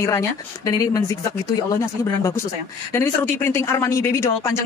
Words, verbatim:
miranya, dan ini menzigzag gitu. Ya Allah, ini aslinya beneran bagus loh sayang. Dan ini seruti printing Armani baby doll panjang